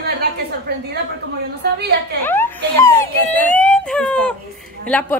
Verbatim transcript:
De verdad que sorprendida porque como yo no sabía que, que ella quería hacer. La por